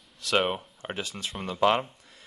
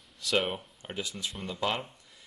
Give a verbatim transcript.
So our distance from the bottom